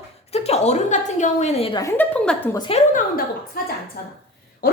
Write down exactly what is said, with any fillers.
특히 어른 같은 경우에는 얘들아 핸드폰 같은 거 새로 나온다고 막 사지 않잖아.